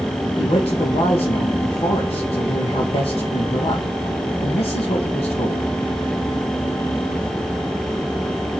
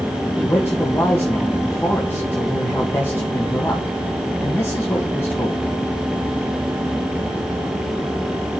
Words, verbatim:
We went to the wise man in the forest to learn how best to interact, and this is what he was told.